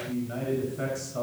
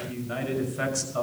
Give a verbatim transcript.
United effects of